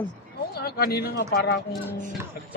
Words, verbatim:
Oo nga, kanina nga para akong